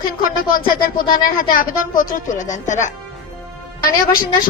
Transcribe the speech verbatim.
দক্ষিণ খণ্ড পঞ্চায়েতের প্রধানের হাতে আবেদনপত্র তুলে দেন তারা। স্থানীয় বাসিন্দা